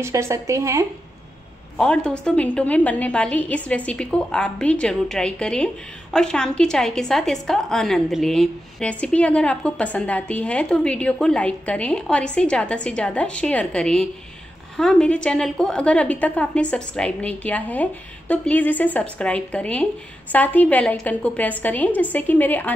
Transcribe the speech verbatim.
कर सकते हैं। और दोस्तों मिनटों में बनने वाली इस रेसिपी को आप भी जरूर ट्राई करें और शाम की चाय के साथ इसका आनंद लें। रेसिपी अगर आपको पसंद आती है तो वीडियो को लाइक करें और इसे ज़्यादा से ज़्यादा शेयर करें। हाँ, मेरे चैनल को अगर अभी तक आपने सब्सक्राइब नहीं किया है तो प्लीज़ इसे सब्सक्राइब करें, साथ ही बेल आइकन को प्रेस करें जिससे कि मेरे